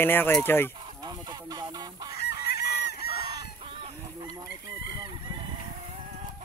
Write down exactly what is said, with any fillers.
Ano yan, Kuya Choy? Ah, matatanda na yan. Mga luma ito, ito lang.